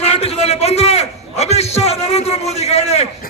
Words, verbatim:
ಕರ್ನಾಟಕದಲ್ಲಿ ಬಂದ್ರೆ ಅಮಿತ್ ಶಾ ನರೇಂದ್ರ ಮೋದಿ ಗಾಡಿ